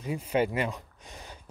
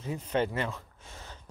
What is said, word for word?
He's fed now.